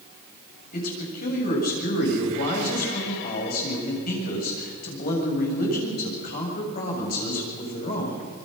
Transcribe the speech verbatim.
Its peculiar obscurity arises from the policy of the Incas to blend the religions of conquered provinces with their own.